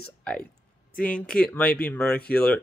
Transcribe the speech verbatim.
I think it might be Mercury